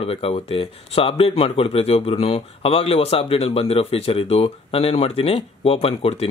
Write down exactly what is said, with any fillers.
ಮಾಡಬೇಕಾಗುತ್ತೆ. So update ಮಾಡ್ಕೊಳ್ಳಿ ಪ್ರತಿಯೊಬ್ಬರು. ಅವಾಗಲೇ ಹೊಸ ಅಪ್ಡೇಟಲ್ಲಿ ಬಂದಿರೋ ಫೀಚರ್ ಇದು. ನಾನೇನು ಮಾಡ್ತೀನಿ, ಓಪನ್ ಕೊಡ್ತೀನಿ.